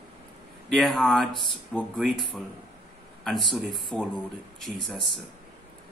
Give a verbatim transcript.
Their hearts were grateful, and so they followed Jesus.